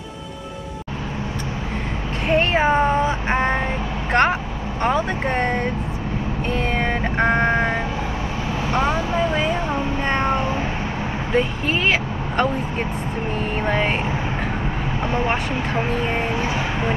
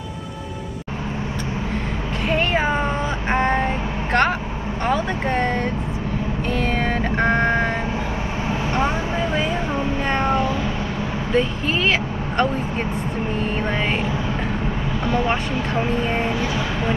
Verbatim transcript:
Okay, y'all, I got all the goods and I'm on my way home now. The heat always gets to me. Like, I'm a Washingtonian. When